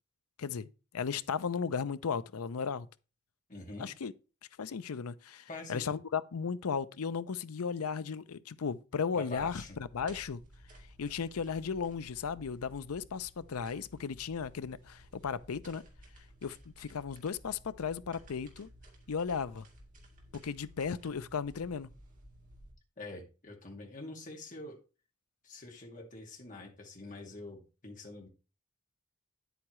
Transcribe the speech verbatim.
Quer dizer, ela estava num lugar muito alto, ela não era alta. Acho Uhum. que, acho que faz sentido, né? Faz Ela estava num sim. lugar muito alto e eu não conseguia olhar de, eu, tipo, para eu Pra olhar baixo. para baixo, eu tinha que olhar de longe, sabe? Eu dava uns dois passos para trás, porque ele tinha aquele, né, é o parapeito, né? Eu f- ficava uns dois passos para trás do parapeito e olhava, porque de perto eu ficava me tremendo. É, eu também. Eu não sei se eu, se eu chego a ter esse naipe, assim, mas eu pensando.